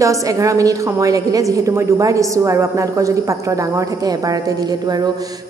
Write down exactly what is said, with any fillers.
দহ এঘাৰ মিনিট সময় লাগিলে যেহেতু মই দুবাৰ দিছো আৰু আপোনালোকৰ যদি পাত্ৰ ডাঙৰ থাকে এবাৰতে দিলেটো আৰু